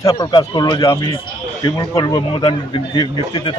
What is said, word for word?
ইচ্ছা প্রকাশ করলো যে আমি তৃণমূল করবো মমতার নেতৃত্বে